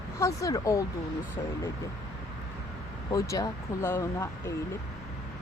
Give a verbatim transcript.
hazır olduğunu söyledi. Hoca kulağına eğilip